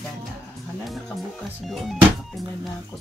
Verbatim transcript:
Hala, nakabukas doon. Nakapinanakot